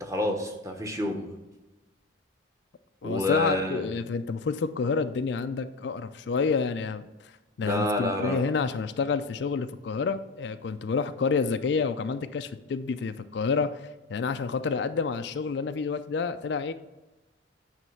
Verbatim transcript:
انت خلاص ما فيش يوم. هو الصراحة انت أنت المفروض في القاهرة الدنيا عندك أقرب شوية يعني. أنا من لا لا اسكندرية لا. هنا عشان أشتغل في شغل في القاهرة، يعني كنت بروح القرية الذكية وكمان الكشف الطبي في, في القاهرة. يعني أنا عشان خاطر أقدم على الشغل اللي أنا فيه دلوقتي ده طلع إيه،